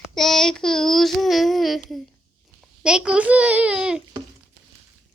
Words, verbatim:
내 구슬 내 구슬